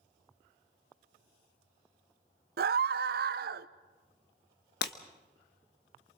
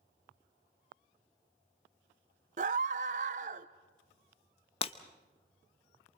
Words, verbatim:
(no speech)